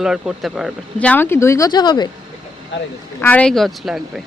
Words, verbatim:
Colour করতে পারবে। জামা কি দুই গজ হবে? আড়াই গজ লাগবে।